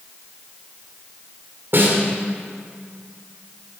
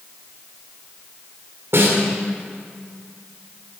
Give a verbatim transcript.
(no speech)